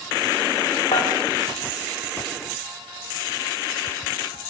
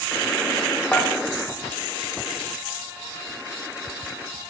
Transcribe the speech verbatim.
(no speech)